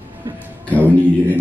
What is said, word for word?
Kawani